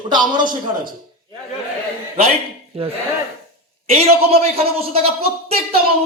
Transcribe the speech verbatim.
ওটা আমারও শেখার আছে, রাইট? এইরকম ভাবে এখানে বসে থাকা প্রত্যেকটা মানুষ